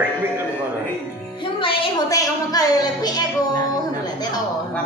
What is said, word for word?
Hôm nay em một tay ông mà cười là quý ego, hôm nay là tay to.